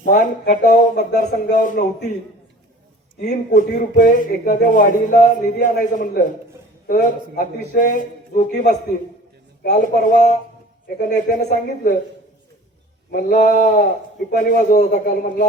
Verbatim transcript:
मान खटाव मतदारसंघावर नव्हती. तीन कोटी रुपये एखाद्या वाडीला निधी आणायचं म्हणलं तर अतिशय जोखीम असते. काल परवा एका नेत्याने सांगितलं, म्हणला पिपाणी वाजवत होता काल, म्हणला